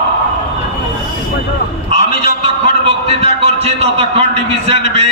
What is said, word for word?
আমি যতক্ষণ বক্তৃতা করছি ততক্ষণ ডিভিশন